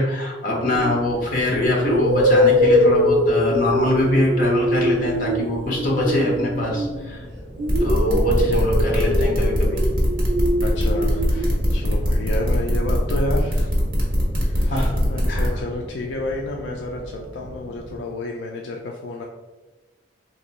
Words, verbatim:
अपना वो फेयर या फिर वो बचाने के लिए थोड़ा बहुत नॉर्मल में भी ट्रैवल कर लेते हैं ताकि वो कुछ तो बचे अपने पास। तो वो चीज़ हम लोग कर लेते हैं कभी कभी। अच्छा चलो बढ़िया है भाई, ये बात तो यार। हाँ अच्छा चलो ठीक है भाई ना, मैं ज़रा चलता हूँ, मुझे थोड़ा वही मैनेजर का फ़ोन